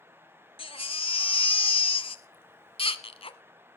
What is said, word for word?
(no speech)